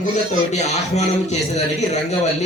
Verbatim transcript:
రంగులతోటి ఆహ్వానం చేసేదానికి రంగవల్లి